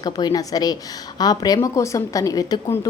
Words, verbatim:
లేకపోయినా సరే ఆ ప్రేమ కోసం తను వెతుక్కుంటూ